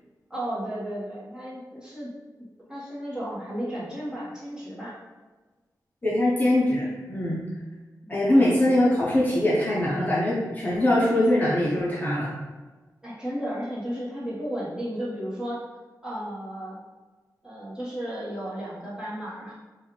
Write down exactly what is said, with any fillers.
哦，对对对，他是他是那种还没转正吧，兼职吧。对，他是兼职，嗯。哎呀，他每次那个考试题也太难了，感觉全校出的最难的也就是他了。哎，真的，而且就是特别不稳定。就比如说，呃，呃，就是有两个班嘛，